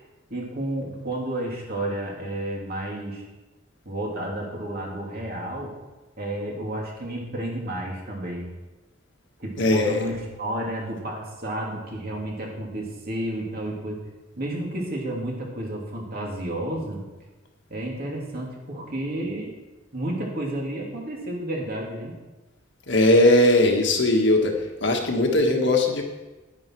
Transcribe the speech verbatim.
E com, quando a história é mais voltada para o lado real, é, eu acho que me prende mais também. Tipo, quando é uma É, história do passado que realmente aconteceu e tal e coisa. Mesmo que seja muita coisa fantasiosa, é interessante porque muita coisa ali aconteceu de verdade, né? é isso aí. Eu ta- acho que muita gente gosta de